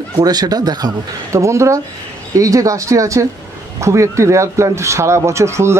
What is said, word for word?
করে সেটা দেখাবো। তো বন্ধুরা, এই যে গাছটি আছে খুবই একটি রেয়ার প্ল্যান্ট, সারা বছর ফুল